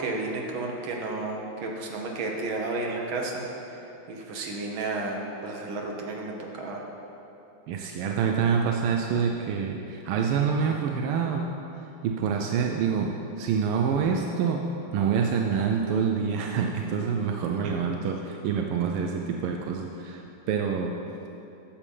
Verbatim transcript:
que vine, qué bueno que no, que pues no me quedé tirado ahí en la casa y que pues sí vine a, pues, hacer la rutina que me tocaba. Es cierto, a mí también me pasa eso de que a veces ando muy aflojerado y por hacer, digo, si no hago esto, no voy a hacer nada en todo el día. Entonces mejor me levanto y me pongo a hacer ese tipo de cosas. Pero